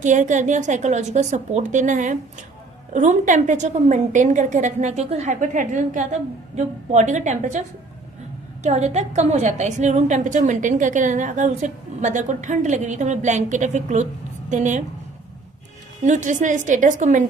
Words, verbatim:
Care करनी है और साइकोलॉजिकल सपोर्ट देना है। रूम टेम्परेचर को मेंटेन करके रखना है, क्योंकि हाइपोथायराइडिज्म क्या होता है, जो बॉडी का टेम्परेचर क्या हो जाता है, कम हो जाता है, इसलिए रूम टेम्परेचर मेंटेन करके रहना है। अगर उसे मदर को ठंड लग रही है तो हमें ब्लैंकेट या फिर क्लोथ देने हैं। न्यूट्रिशनल स्टेटस को मेंटेन